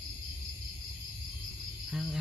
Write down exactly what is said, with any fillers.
Ang